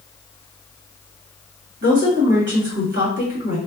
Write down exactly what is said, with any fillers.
Those are the merchants who thought they could write